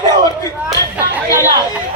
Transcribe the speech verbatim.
वरती